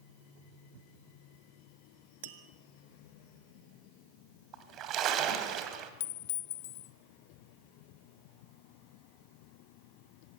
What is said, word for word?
(no speech)